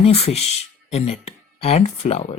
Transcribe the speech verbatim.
any fish in it and flowers.